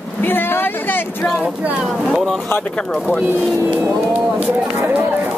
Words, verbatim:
You know, you guys drown, drown. Hold on, hide the camera real quick.